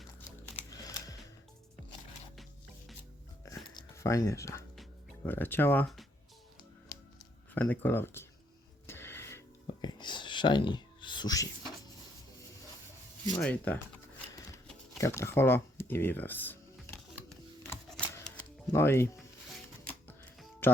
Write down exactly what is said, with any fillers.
Fajnie, że poleciała. Fajne kolorki. Ok, Shiny Sushi. No i te karta holo i reverse. No i